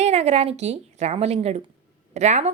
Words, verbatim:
నగరానికి రామలింగడు. రామ